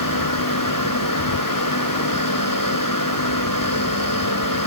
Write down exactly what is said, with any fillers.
(no speech)